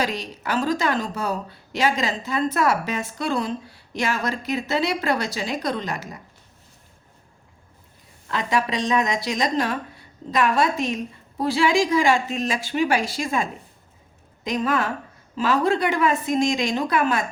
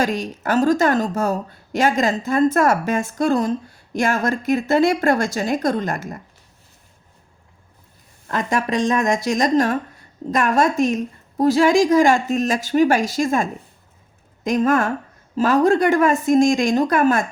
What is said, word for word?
अमृतानुभव या ग्रंथांचा अभ्यास करून यावर कीर्तने प्रवचने करू लागला. आता प्रल्हादाचे लग्न गावातील पुजारी घरातील लक्ष्मीबाईशी झाले. तेव्हा माहूरगडवासिनी रेणुका माता